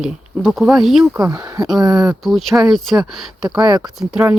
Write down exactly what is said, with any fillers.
Бокова гілка, виходить, така, як центральний